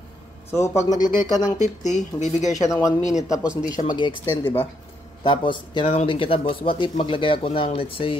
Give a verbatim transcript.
So, pag naglagay ka ng fifty, bibigay siya ng one minute tapos hindi siya mag-extend, diba? Tapos, tinanong din kita, boss, what if maglagay ako ng, let's say,